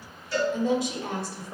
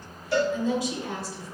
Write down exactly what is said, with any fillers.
And then she asked